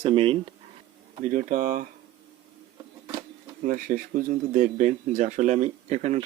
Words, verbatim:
main ভিডিওটা আপনারা শেষ পর্যন্ত দেখবেন যে আসলে আমি এখানে